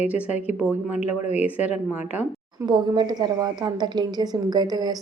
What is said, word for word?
వేసేసరికి భోగి మంటలు కూడా వేసారనమాట. భోగి మంట తర్వాత అంతా క్లీన్ చేసి ముగ్గు అయితే వేస్తారు.